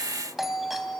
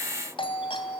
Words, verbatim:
(no speech)